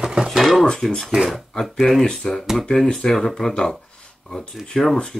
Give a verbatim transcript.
Черемушкинские от пианиста, но пианиста я уже продал. Вот Черемушкинские